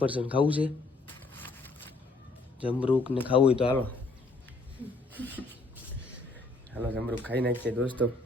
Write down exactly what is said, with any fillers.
Person ખાવું છે જમરૂક ને ખાવું હોય તો હાલો હાલો જમરૂક ખાઈ નાખીએ દોસ્તો.